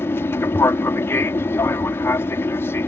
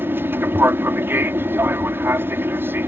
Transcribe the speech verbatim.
Depart from the gate until everyone has taken their seat.